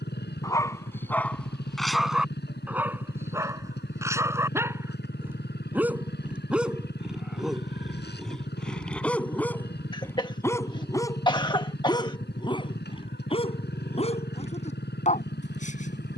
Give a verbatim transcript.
(no speech)